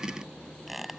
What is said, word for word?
(no speech)